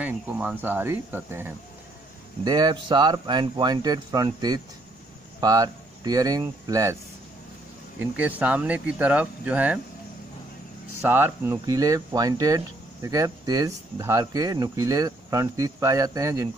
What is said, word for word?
इनको मांसाहारी कहते हैं। They have sharp and pointed front teeth for tearing flash. इनके सामने की तरफ जो है शार्प, नुकीले, पॉइंटेड, ठीक है, तेज धार के नुकीले फ्रंट टीथ पाए जाते हैं जिनको